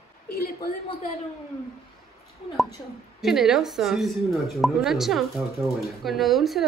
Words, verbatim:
Y le podemos dar un, un ocho. Generoso. Sí, sí, un ocho. ¿Un ocho? Está, está buena. Con lo dulce